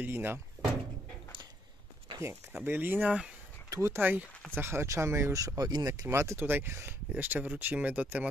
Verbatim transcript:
Bielina. Piękna Bielina. Tutaj zahaczamy już o inne klimaty. Tutaj jeszcze wrócimy do tematu